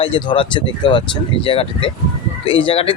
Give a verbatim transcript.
এই যে ধরাচ্ছে দেখতে পাচ্ছেন এই জায়গাটিতে। তো এই জায়গাটি